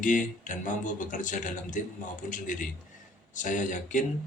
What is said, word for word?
dan mampu bekerja dalam tim maupun sendiri. Saya yakin